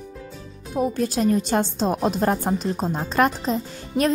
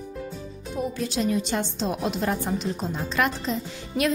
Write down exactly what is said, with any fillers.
Po upieczeniu ciasto odwracam tylko na kratkę. Nie